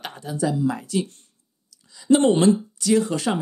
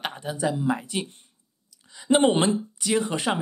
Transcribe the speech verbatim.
大胆再买进。那么我们结合上面